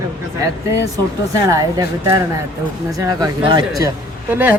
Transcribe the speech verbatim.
এতে ছোট ছেঁড়া, এটা ভিতরে না, এতে উঠনা ছেঁড়া কয় কিলো। আচ্ছা, তাহলে